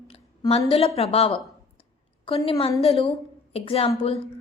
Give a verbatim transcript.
మందుల ప్రభావం. కొన్ని మందులు ఎగ్జాంపుల్